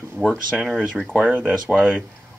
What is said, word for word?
Work Center is required. That's why